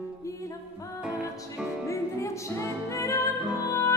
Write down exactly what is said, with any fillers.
gliela faccio mentre accende la